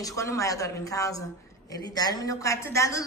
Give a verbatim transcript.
Quando o Maia dorme em casa, ele dorme no quarto da Lulu.